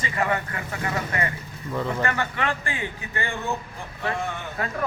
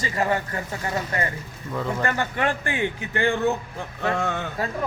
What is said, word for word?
खर्च करायला तयार आहे. बरोबर त्यांना कळत नाही की ते रोग